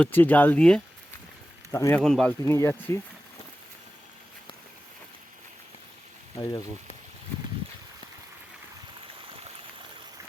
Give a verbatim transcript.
হচ্ছে জাল দিয়ে। তো আমি এখন বালতি নিয়ে যাচ্ছি। এই দেখো